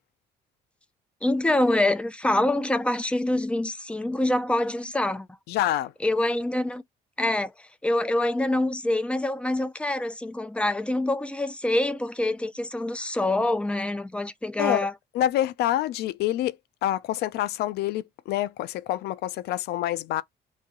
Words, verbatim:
Então, é, falam que a partir dos vinte e cinco já pode usar. Já. Eu ainda não, é, eu, eu ainda não usei, mas eu, mas eu quero, assim, comprar. Eu tenho um pouco de receio, porque tem questão do sol, né? Não pode É, pegar. na verdade, ele, a concentração dele, né, você compra uma concentração mais baixa,